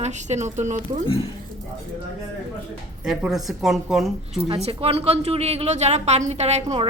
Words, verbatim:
আসছে নতুন নতুন। এরপর আছে কনকন চুড়ি। আচ্ছা কনকন চুড়ি এগুলো যারা পাননি তারা এখন